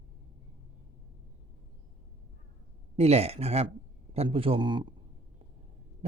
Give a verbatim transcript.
นี่แหละนะครับท่านผู้ชม